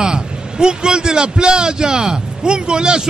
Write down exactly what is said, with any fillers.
Un gol de la playa, un golazo.